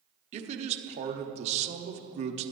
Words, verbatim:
If it is part of the sum of goods